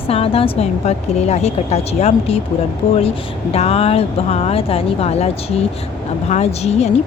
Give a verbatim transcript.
साधा स्वयंपाक केलेला आहे. कटाची आमटी, पुरणपोळी, डाळ, भात आणि वालाची भाजी आणि